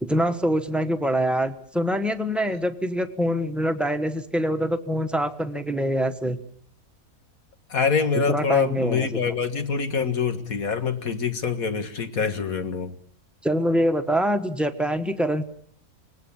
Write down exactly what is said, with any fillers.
इतना सोचना क्यों पड़ा यार। सुना नहीं है तुमने जब किसी का खून मतलब डायलिसिस के लिए होता है तो खून साफ करने के लिए ऐसे अरे मेरा इतना थोड़ा, टाइम नहीं होगा मेरी मुझे। बायोलॉजी थोड़ी कमजोर थी यार, मैं फिजिक्स और केमिस्ट्री का स्टूडेंट हूँ। चल मुझे ये बता जो जापान की करेंसी